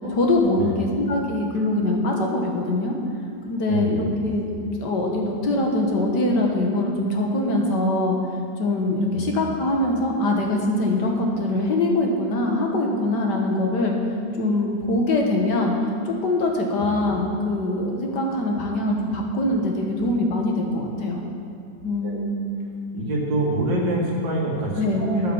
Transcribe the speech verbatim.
저도 모르게 생각이 글로 그냥 빠져버리거든요. 근데 이렇게 어 어디 노트라든지 어디에라도 이거를 좀 적으면서 좀 이렇게 시각화하면서 '아 내가 진짜 이런 것들을 해내고 있구나. 하고 있구나.'라는 거를 좀 보게 되면 쪼끔 더 제가 그 생각하는 방향을 좀 바꾸는 데 되게 도움이 많이 될 것 같아요. 네. 음. 이게 또 오래된 습관이니까 네. 습관이란